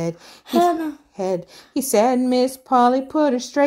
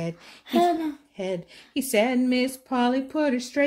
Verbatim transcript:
Head. Hannah. Head. He said, Miss Polly put her straight.